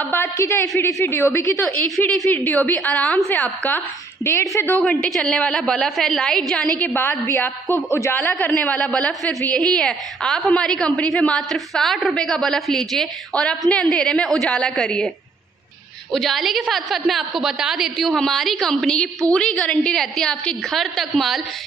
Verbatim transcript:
अब बात की जाए एफिड डीओबी की, तो एफिड डीओबी आराम से आपका डेढ़ से दो घंटे चलने वाला बल्ब है। लाइट जाने के बाद भी आपको उजाला करने वाला बल्ब सिर्फ यही है। आप हमारी कंपनी से मात्र साठ रुपये का बल्ब लीजिए और अपने अंधेरे में उजाला करिए। उजाले के साथ साथ मैं आपको बता देती हूँ, हमारी कंपनी की पूरी गारंटी रहती है आपके घर तक माल